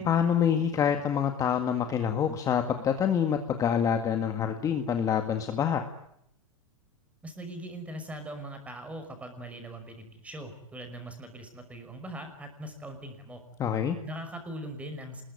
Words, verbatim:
Paano mahihikayat ang mga tao na makilahok sa pagtatanim at pag-aalaga ng hardin panlaban sa baha? Mas nagiging interesado ang mga tao kapag malinaw ang benepisyo, tulad ng mas mabilis matuyo ang baha at mas kaunting lamok. Okay? Nakakatulong din ang